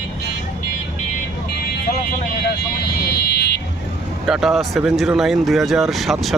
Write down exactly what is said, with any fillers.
tata seven zero nine দুই হাজার সাত সাল